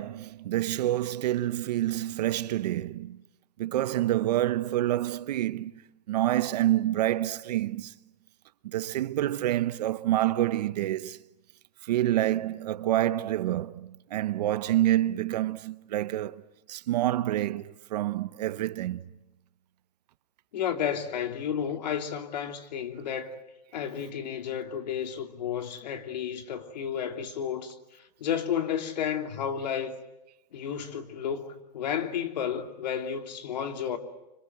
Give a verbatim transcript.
The show still feels fresh today because, in the world full of speed, noise, and bright screens, the simple frames of Malgudi days feel like a quiet river, and watching it becomes like a small break from everything. Yeah, that's right. You know, I sometimes think that every teenager today should watch at least a few episodes just to understand how life used to look when people valued small joy.